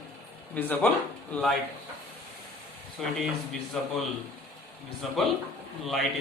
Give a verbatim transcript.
visible light. So it is visible visible light